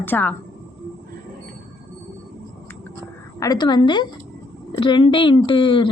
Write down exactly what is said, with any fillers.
ஆச்சா. அடுத்து வந்து ரெண்டு இன்ட்டு